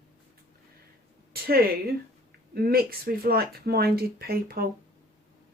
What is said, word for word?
to mix with like-minded people.